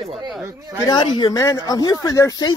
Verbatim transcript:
Get out of here, man. I'm here for their safety.